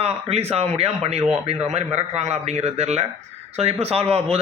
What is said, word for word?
Release ஆக முடியாமல் பண்ணிடுவோம் அப்படின்ற மாதிரி மிரட்டுறாங்களா அப்படிங்கிறது தெரில. ஸோ அது எப்போ சால்வ் ஆக போகுது